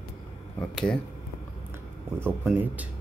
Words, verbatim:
Okay, we open it.